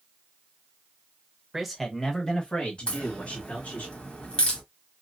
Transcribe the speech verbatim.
Chris had never been afraid to do what she felt she should.